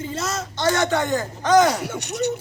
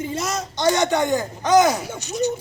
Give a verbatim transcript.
ஆயா தாயே